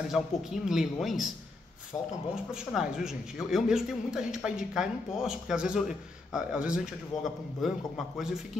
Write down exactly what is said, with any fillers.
especializar um pouquinho em leilões, faltam bons profissionais, viu, gente? Eu, eu mesmo tenho muita gente para indicar e não posso, porque às vezes, eu, às vezes a gente advoga para um banco, alguma coisa, e eu fico